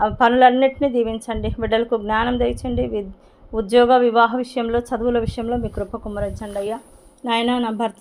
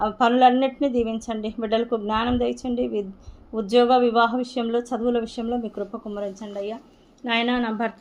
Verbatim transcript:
పనులన్నింటినీ దీవించండి. బిడ్డలకు జ్ఞానం దయచండి. ఉద్యోగ వివాహ విషయంలో, చదువుల విషయంలో మీ కృప కుమ్మరించండి అయ్యా. నాయన, నా భర్త